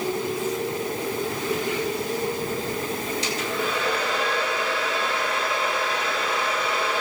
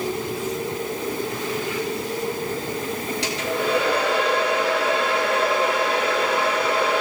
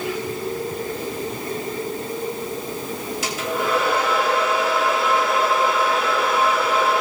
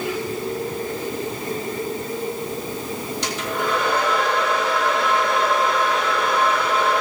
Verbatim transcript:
(no speech)